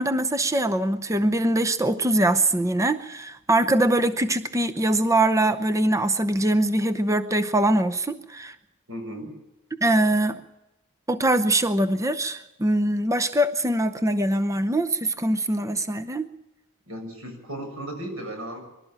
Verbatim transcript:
da mesela şey alalım atıyorum. Birinde işte otuz yazsın yine. Arkada böyle küçük bir yazılarla böyle yine asabileceğimiz bir happy birthday falan olsun. Hı hı. Ee, O tarz bir şey olabilir. Hmm, Başka senin aklına gelen var mı? Süs konusunda vesaire. Yani süs konusunda değil de ben